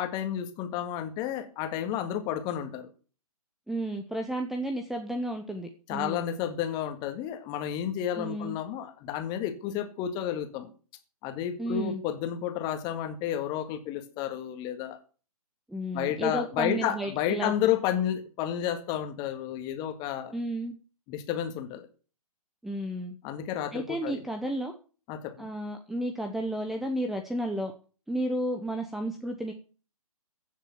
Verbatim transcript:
ఆ టైం జూసుకుంటాము అంటే, ఆ టైంలో అందరూ పడుకొనుంటారు. హ్మ్. ప్రశాంతంగా, నిశ్శబ్దంగా ఉంటుంది. చాలా హ్మ్. నిశ్శబ్దంగా ఉంటది. మనం ఏం హ్మ్. చేయాలనుకున్నామో దాని మీద ఎక్కువ సేపు కూర్చోగలుగుతాం. అదే ఇప్పుడు హ్మ్. పొద్దున పూట రాసామంటే ఎవరో ఒకళ్ళు పిలుస్తారు. లేదా హ్మ్. బయట, ఏదో ఒక పని బయట, మీద బయటికెళ్ళాల్సి బయటందరూ పనులు పనులు జేస్తా ఉంటారు. ఏదో ఒక హ్మ్. డిస్టర్బెన్స్ ఉంటది. హ్మ్. అందుకే రాత్రి అయితే పూట మీ కథల్లో ఆ! చెప్పండి. ఆహ్, మీ కథల్లో లేదా మీ రచనల్లో మీరు మన సంస్కృతిని